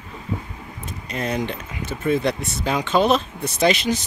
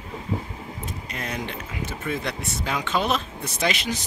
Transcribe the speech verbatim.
And to prove that this is Mount Colah, the stations